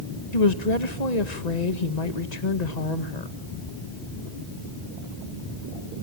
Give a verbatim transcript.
He was dreadfully afraid he might return to harm her.